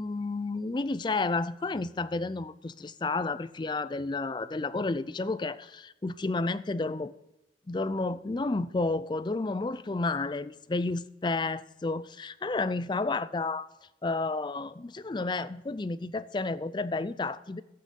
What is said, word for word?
Mhmm, mi diceva, siccome mi sta vedendo molto stressata per via del del lavoro e le dicevo che ultimamente dormo dormo non poco, dormo molto male, mi sveglio spesso. Allora mi fa: "Guarda, uhm, secondo me un po' di meditazione potrebbe aiutarti."